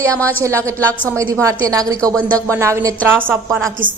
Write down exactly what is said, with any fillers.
છેલ્લા કેટલાક સમયથી ભારતીય નાગરિકો બંધક બનાવીને ત્રાસ આપવાના કિસ્સા